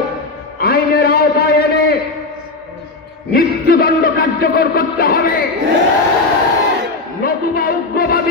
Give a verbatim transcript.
আইনের আওতায় এনে মৃত্যুদণ্ড কার্যকর করতে হবে, নতুবা উগ্রবাদী